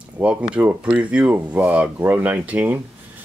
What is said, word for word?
Welcome to a preview of uh, Grow nineteen.